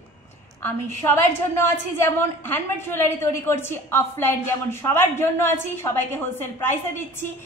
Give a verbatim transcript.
আমি সবার জন্য আছি, যেমন হ্যান্ডমেড জুয়েলারি তৈরি করছি অফলাইন, যেমন সবার জন্য আছি, সবাইকে হোলসেল প্রাইসে দিচ্ছি।